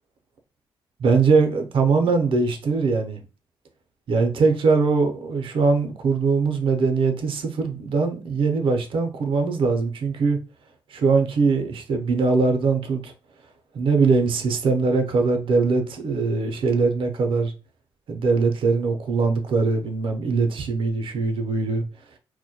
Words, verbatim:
Bence tamamen değiştirir yani. Yani tekrar o şu an kurduğumuz medeniyeti sıfırdan yeni baştan kurmamız lazım. Çünkü şu anki işte binalardan tut, ne bileyim sistemlere kadar, devlet e, şeylerine kadar, devletlerin o kullandıkları bilmem iletişimiydi, şuydu, buydu.